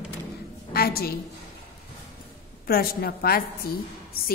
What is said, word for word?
આજે પ્રશ્ન પાંચ થી